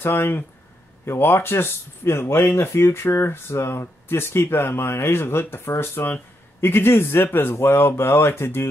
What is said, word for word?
time you watch this, you know, way in the future, so just keep that in mind. I usually click the first one. You could do zip as well, but I like to do